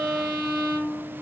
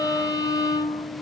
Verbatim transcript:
(no speech)